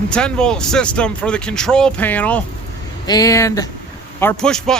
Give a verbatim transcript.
ten volt system for the control panel and our push button